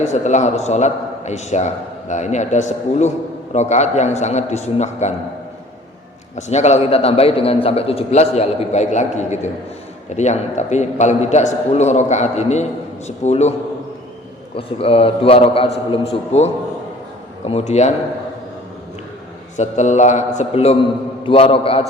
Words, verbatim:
setelah harus sholat Isya. Nah ini ada sepuluh rakaat yang sangat disunahkan. Maksudnya kalau kita tambahi dengan sampai tujuh belas ya lebih baik lagi gitu. Jadi yang tapi paling tidak sepuluh rakaat ini sepuluh dua rakaat sebelum subuh, kemudian setelah sebelum dua rakaat